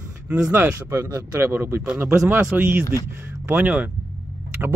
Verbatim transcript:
Не знаю, що певно, треба робити. Певно, без масла їздить. Поняли?